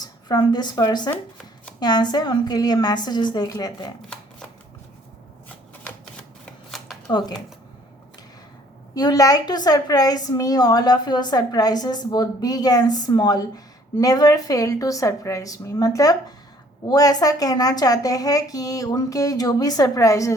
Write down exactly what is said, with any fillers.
From this person. यहाँ से उनके लिए मैसेजेस देख लेते हैं। Okay, you like to surprise me, all of your surprises both big and small never fail to surprise me. मतलब वो ऐसा कहना चाहते हैं कि उनके जो भी सरप्राइजेस